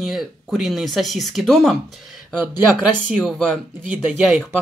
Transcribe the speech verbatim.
куриные сосиски дома. Для красивого вида я их